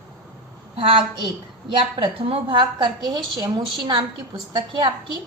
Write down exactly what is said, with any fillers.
भाग एक, या प्रथमो भाग करके है, शेमुशी नाम की पुस्तक है आपकी।